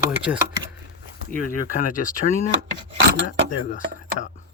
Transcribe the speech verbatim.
boy, just you're, you're kind of just turning it. There it goes. It's out.